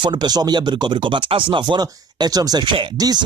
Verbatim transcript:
for the person me ya briko briko but Arsenal for no e chom se hwe this